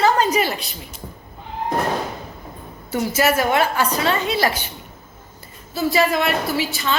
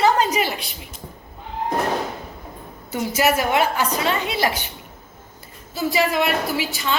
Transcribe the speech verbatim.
म्हणजे लक्ष्मी. तुमच्याजवळ असणं ही लक्ष्मी. तुमच्याजवळ तुम्ही छान